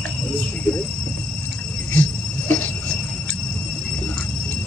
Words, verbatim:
(no speech)